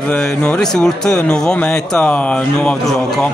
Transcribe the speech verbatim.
Nuovo Result, nuovo meta, nuovo gioco.